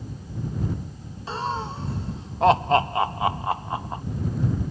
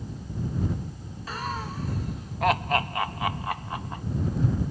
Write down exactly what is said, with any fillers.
(no speech)